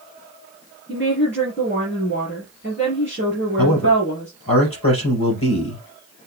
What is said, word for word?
He made her drink the wine and water, and then he showed her where However, the bell was. Our expression will be,